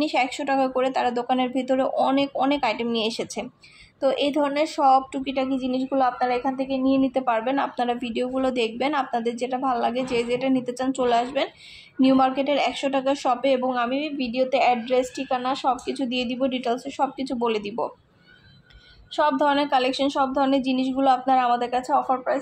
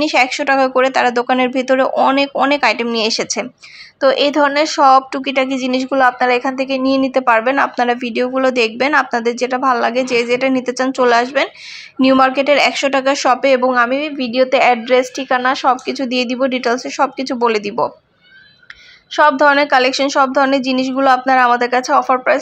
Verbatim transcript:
জিনিস একশো টাকা করে তারা দোকানের ভিতরে অনেক অনেক আইটেম নিয়ে এসেছে। তো এই ধরনের সব টুকিটাকি জিনিসগুলো আপনারা এখান থেকে নিয়ে নিতে পারবেন। আপনারা ভিডিওগুলো দেখবেন, আপনাদের যেটা ভালো লাগে যে যেটা নিতে চান চলে আসবেন নিউ মার্কেটের একশো টাকার শপে, এবং আমি ভিডিওতে অ্যাড্রেস ঠিকানা সব কিছু দিয়ে দিব, ডিটেলসে সব কিছু বলে দিব। সব ধরনের কালেকশন, সব ধরনের জিনিসগুলো আপনারা আমাদের কাছে অফার প্রাইস